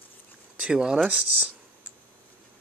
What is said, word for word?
Two Honest's.